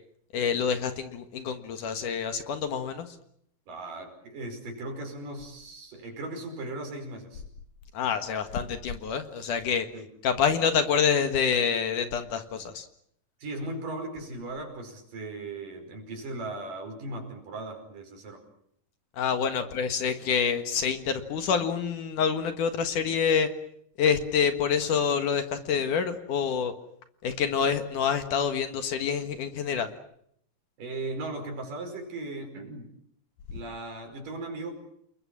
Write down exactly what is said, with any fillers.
Eh, ¿lo dejaste inclu- inconcluso hace, hace cuánto más o menos? Ah, este, creo que hace unos, eh, creo que es superior a seis meses. Ah, hace bastante tiempo, ¿eh? O sea que Sí. capaz y no te acuerdes de, de tantas cosas. Sí, es muy probable que si lo haga, pues este, empiece la última temporada de ese cero. Ah, bueno, pensé que se interpuso algún, alguna que otra serie, este, por eso lo dejaste de ver, o es que no es, no has estado viendo series en, en general. Eh, no, lo que pasaba es de que la, yo tengo un amigo